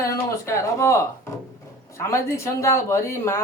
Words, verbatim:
नमस्कार। अब सामाजिक सञ्जालभरिमा